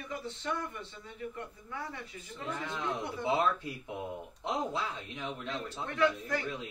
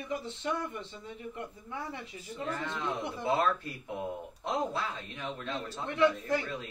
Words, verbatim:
You've got the servers, and then you've got the managers. You've got all these people. The bar people. Oh wow! You know, we're now we're talking we about it. Think, it really